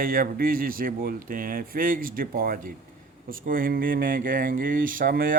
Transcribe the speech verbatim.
F D जिसे बोलते हैं, फिक्स डिपॉजिट, उसको हिंदी में कहेंगे समय